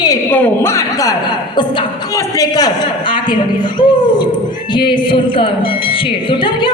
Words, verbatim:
को मारकर उसका गोश्त लेकर आते रहे। ये सुनकर शेर तो डर गया।